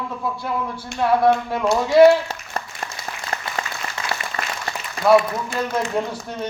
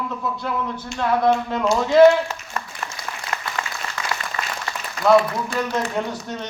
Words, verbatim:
ಒಂದು ಪಕ್ಷ ಒಂದು ಚಿಹ್ನೆ ಆಧಾರದ ಮೇಲೆ ಹೋಗಿ ನಾವು ದುಡ್ಡಿಲ್ಲದೆ ಗೆಲ್ಲಿಸ್ತೀವಿ